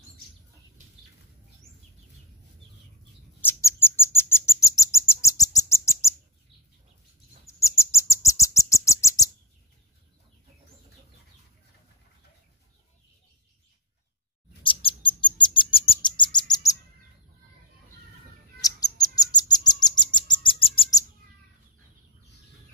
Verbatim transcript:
(no speech)